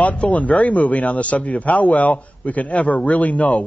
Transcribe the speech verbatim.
thoughtful and very moving on the subject of how well we can ever really know